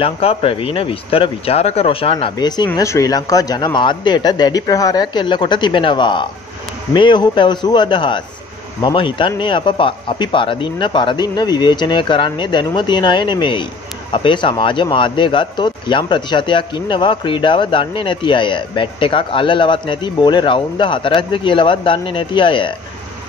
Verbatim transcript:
ලංකා ප්‍රවීණ විස්තර විචාරක රොෂාන් අබේසිංහ ශ්‍රී ලංකා ජනමාධ්‍යයට දැඩි ප්‍රහාරයක් එල්ල කොට තිබෙනවා. මේ ඔහු පැවසූ අදහස්. මම හිතන්නේ අප අපි පරදින්න පරදින්න විවේචනය කරන්නේ දැනුම තියන අය නෙමෙයි. අපේ සමාජ මාධ්‍ය ගත්තොත් යම් ප්‍රතිශතයක් ඉන්නවා ක්‍රීඩාව දන්නේ නැති අය. බැට් එකක් අල්ලලවත් නැති බෝලේ රවුන්ඩ් හතරක්ද කියලාවත් දන්නේ නැති අය.